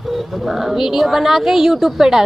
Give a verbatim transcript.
video बना के YouTube पे डाल